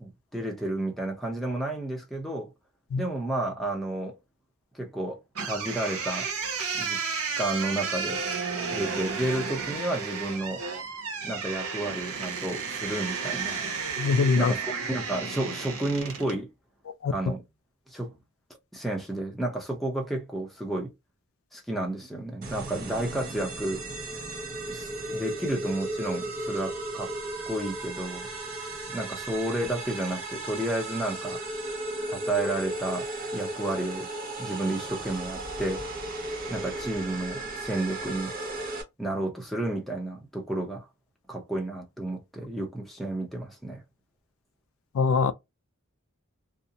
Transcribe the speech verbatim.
出れてるみたいな感じでもないんですけど、でもまああの結構限られた時間の中で出て出る時には自分のなんか役割をちゃんとするみたいな、なんかなんか職人っぽいあの選手で、なんかそこが結構すごい好きなんですよね。なんか大活躍できるともちろんそれはかっこいいけど、なんかそれだけじゃなくて、とりあえずなんか与えられた役割を自分で一生懸命やって、なんかチームの戦力になろうとするみたいなところがかっこいいなって思ってよく試合見てますね。ああ。